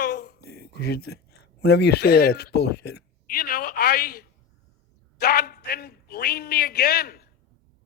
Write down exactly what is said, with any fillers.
Whenever you say that, it's bullshit. You know, I, God then greened me again.